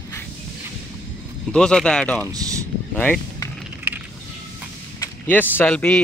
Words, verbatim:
Those are the add-ons, right? Yes, I'll be